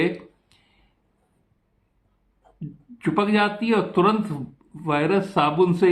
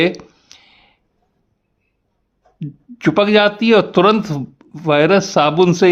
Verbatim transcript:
चिपक जाती है और तुरंत वायरस साबुन से